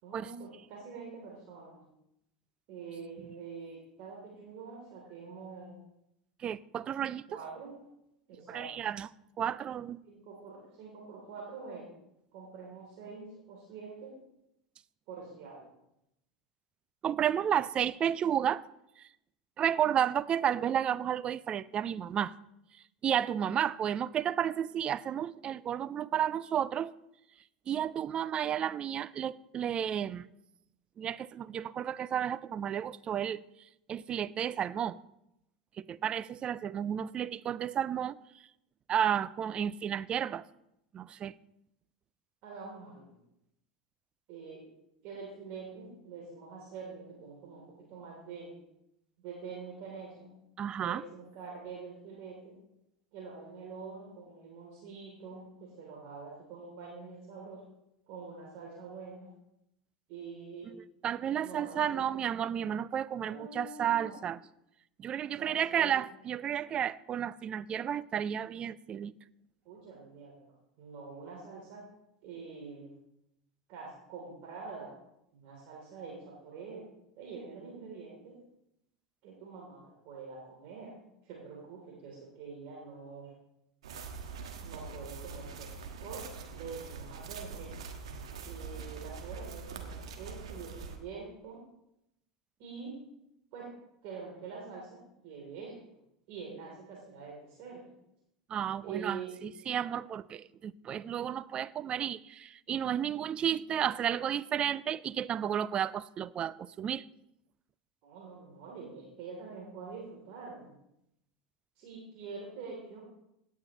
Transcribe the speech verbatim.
Pues Somos casi veinte personas. Eh, de cada pechuga saquemos ¿qué? ¿Cuatro rollitos? cuatro, Yo creería, exacto. ¿no? Cuatro. Cinco por, cinco por cuatro, veinte. Compremos seis o siete por si algo. Compremos las seis pechugas, recordando que tal vez le hagamos algo diferente a mi mamá y a tu mamá. Podemos, ¿qué te parece si hacemos el Gordon Blue para nosotros y a tu mamá y a la mía le, le mira que yo me acuerdo que esa vez a tu mamá le gustó el, el filete de salmón? ¿Qué te parece si le hacemos unos fleticos de salmón uh, con, en finas hierbas? No sé. Hagamos algo. Eh, que del filete le decimos a Sergio, que tiene como un poquito más de, de técnica en eso, que Ajá. se encargue del filete, que lo haga en el horno con un limoncito, que se lo haga así con un baño bien sabroso, con una salsa buena. Y Tal vez la lo salsa no, mi amor, mi mamá no puede comer muchas salsas. Yo, creo, yo creería que ¿sabes? las, yo creería que con las finas hierbas estaría bien, cielito. Escúchame, mi amor, no una salsa eh, cas- comprada, una salsa hecha por ella. Ella tiene los ingredientes que tu mamá pueda comer. No te preocupes, yo sé que ella no, no puede comer ciertas cosas. Le decimos a Sergio que la suegra tiene que comer esto y esto y esto, y pues queremos que la salsa lleve esto. Y él la hace casera desde Sergio. Ah, bueno, Eh, así sí, amor, porque después luego no puede comer y, y no es ningún chiste hacer algo diferente y que tampoco lo pueda, lo pueda consumir. no, no, no, la idea es que ella también pueda disfrutarlo. Si quieres, de hecho,